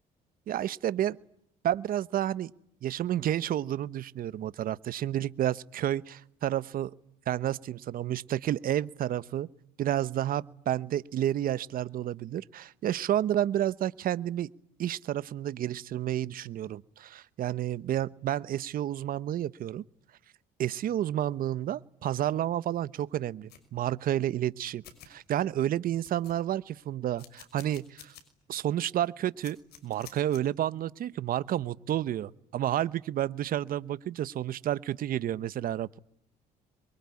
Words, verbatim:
Ya işte ben ben biraz daha hani yaşımın genç olduğunu düşünüyorum o tarafta. Şimdilik biraz köy tarafı, yani nasıl diyeyim sana, o müstakil ev tarafı biraz daha bende ileri yaşlarda olabilir. Ya şu anda ben biraz daha kendimi iş tarafında geliştirmeyi düşünüyorum. Yani ben, ben S E O uzmanlığı yapıyorum. S E O uzmanlığında pazarlama falan çok önemli. Marka ile iletişim. Yani öyle bir insanlar var ki Funda, hani sonuçlar kötü. Markaya öyle bir anlatıyor ki marka mutlu oluyor. Ama halbuki ben dışarıdan bakınca sonuçlar kötü geliyor mesela rapor.